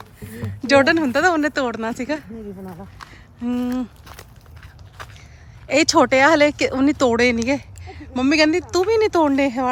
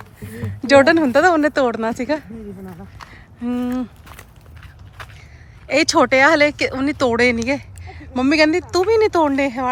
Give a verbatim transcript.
Jordan ਹੁੰਦਾ ਤਾਂ ਉਹਨੇ ਤੋੜਨਾ ਸੀਗਾ। ਹੂੰ ਇਹ ਛੋਟੇ ਆ ਹਲੇ, ਉਹਨੇ ਤੋੜੇ ਨਹੀਂ ਗੇ। ਮੰਮੀ ਕਹਿੰਦੀ ਤੂੰ ਵੀ ਨਹੀਂ ਤੋੜਨੇ